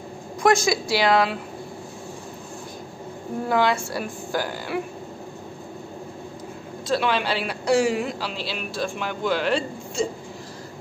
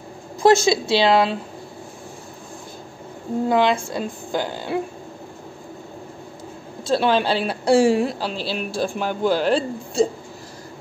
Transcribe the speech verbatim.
push it down nice and firm. I don't know why I'm adding the um on the end of my words.